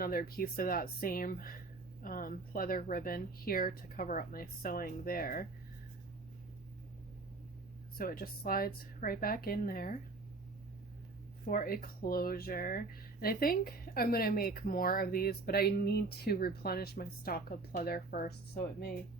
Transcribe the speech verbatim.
another piece of that same um, leather ribbon here to cover up my sewing there. So it just slides right back in there for a closure. And I think I'm going to make more of these, but I need to replenish my stock of pleather first, so it may